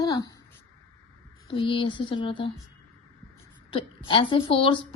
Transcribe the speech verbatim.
ना, तो ये ऐसे चल रहा था, तो ऐसे फोर्स